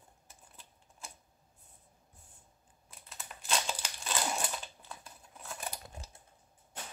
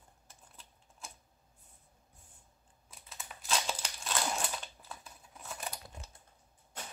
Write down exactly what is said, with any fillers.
(no speech)